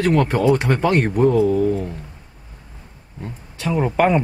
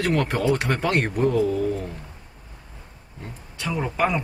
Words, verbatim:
지금 앞에 어우 담배 빵이 이게 뭐야? 응? 참고로 빵은